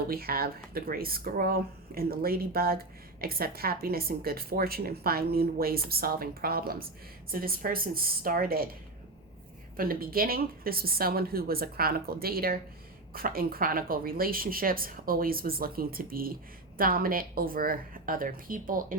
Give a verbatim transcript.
We have the gray squirrel and the ladybug. Accept happiness and good fortune and find new ways of solving problems. So this person started from the beginning. This was someone who was a chronicle dater in chronicle relationships, always was looking to be dominant over other people.